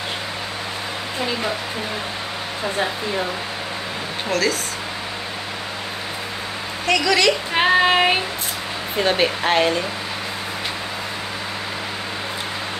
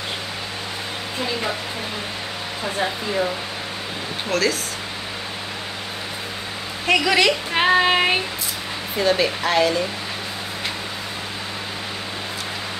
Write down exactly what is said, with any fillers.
Can you look? Can you? How's that feel? Hold this. Hey, goodie. Hi. Feel a bit oily.